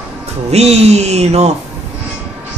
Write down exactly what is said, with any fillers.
Clean off.